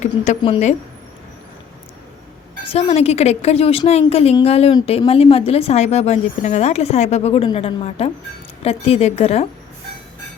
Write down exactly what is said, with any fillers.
ఇంతకుముందే. సో మనకి ఇక్కడ ఎక్కడ చూసినా ఇంకా లింగాలే ఉంటాయి. మళ్ళీ మధ్యలో సాయిబాబా అని చెప్పిన కదా, అట్లా సాయిబాబా కూడా ఉన్నాడు అనమాట ప్రతి దగ్గర.